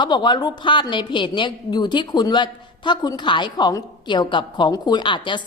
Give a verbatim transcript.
เขาบอกว่ารูปภาพในเพจเนี้ยอยู่ที่คุณว่าถ้าคุณขายของเกี่ยวกับของคุณอาจจะ